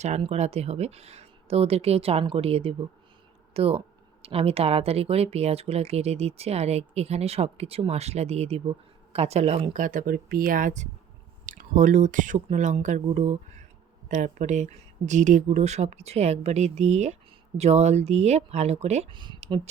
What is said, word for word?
চান করাতে হবে, তো ওদেরকেও চান করিয়ে দেব। তো আমি তাড়াতাড়ি করে পেঁয়াজগুলো কেটে দিচ্ছি, আর এখানে সব কিছু মশলা দিয়ে দিব। কাঁচা লঙ্কা, তারপরে পেঁয়াজ, হলুদ, শুকনো লঙ্কার গুঁড়ো, তারপরে জিরে গুঁড়ো, সব কিছু একবারে দিয়ে জল দিয়ে ভালো করে